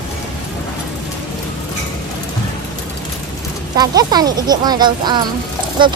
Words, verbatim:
So I guess I need to get one of those um little